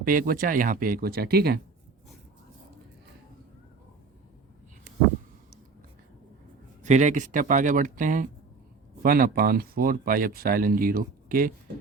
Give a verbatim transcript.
पे एक बचा, यहाँ पे एक बचा, ठीक है। फिर एक स्टेप आगे बढ़ते हैं, one upon four pi epsilon zero के